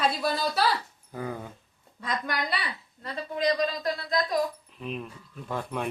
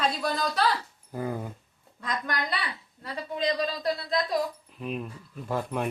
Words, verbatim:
भाजी बनवतो, भात मांडला, नंतर पोळ्या बनवतो ना जातो. भात मांड